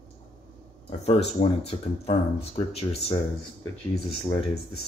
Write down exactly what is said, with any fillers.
I first wanted to confirm scripture says that Jesus led his disciples